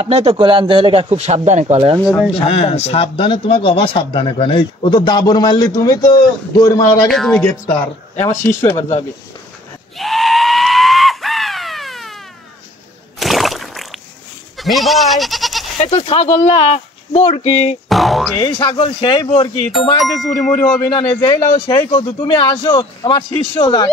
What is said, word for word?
আপনি তো কলে আনতে হলে খুব সাবধানে কলে সাবধানে তোমাকে অবা সাবধানে কলে ও তো দাবর মারলি তুমি তো দৌড় মারার আগে তুমি গ্রেফতার আমার শিষ্য এবার যাবে মি ভাই এ তো ছাগল না বরকি এই ছাগল সেই বরকি তোমায় যে চুরি মুড়ি হবে না যেই লাও সেই কদু তুমি আসো আমার শিষ্য যাক